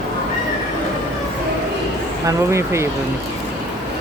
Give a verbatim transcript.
มันบ่มีฟรีเพิ่นนี่